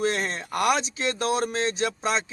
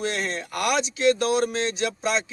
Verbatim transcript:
हुए हैं। आज के दौर में जब प्राकृतिक